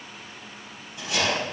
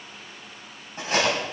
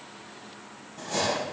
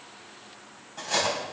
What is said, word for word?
(no speech)